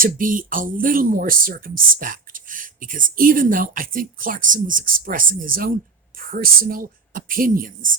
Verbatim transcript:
to be a little more circumspect, because even though I think Clarkson was expressing his own personal opinions,